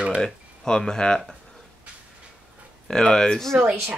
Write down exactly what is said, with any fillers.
Anyway, on my hat. Anyways. That's really shallow.